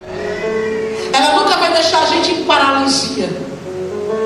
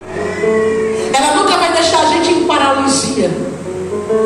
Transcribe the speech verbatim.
Ela nunca vai deixar a gente em paralisia.